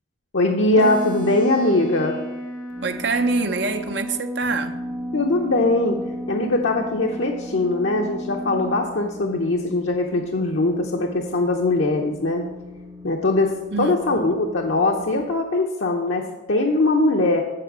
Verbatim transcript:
Oi, Bia, tudo bem, minha amiga? Oi, Karina, e aí, como é que você tá? Tudo bem. Minha amiga, eu estava aqui refletindo, né? A gente já falou bastante sobre isso, a gente já refletiu juntas sobre a questão das mulheres, né? Né, Toda, esse- toda essa Uhum. luta nossa, e eu estava pensando, né? Se teve uma mulher